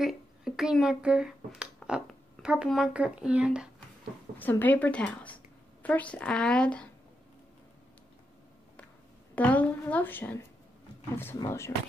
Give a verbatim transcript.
a green marker, a purple marker, and some paper towels. First, add the lotion. I have some lotion right